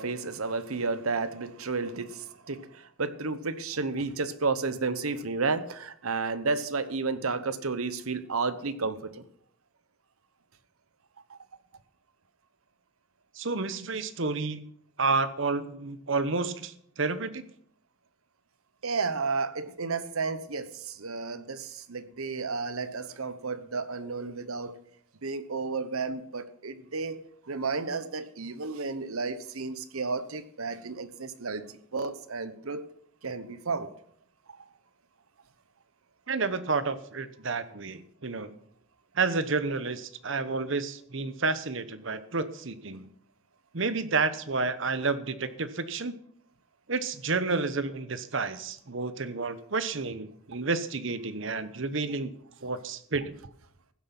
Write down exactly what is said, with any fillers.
faces our fear, that betrayal did stick, but through friction we just process them safely, right? And that's why even darker stories feel oddly comforting. So mystery story are all almost therapeutic. Yeah, it's in a sense, yes. Uh, this like they uh, let us comfort the unknown without being overwhelmed, but it they remind us that even when life seems chaotic, pattern exists, logic works, and truth can be found. I never thought of it that way, you know. As a journalist, I've always been fascinated by truth seeking. Maybe that's why I love detective fiction. It's journalism in disguise, both involve questioning, investigating, and revealing what's hidden.